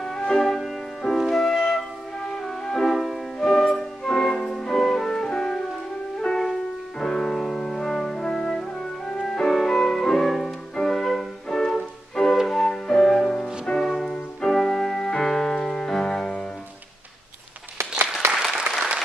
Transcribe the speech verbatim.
(no speech)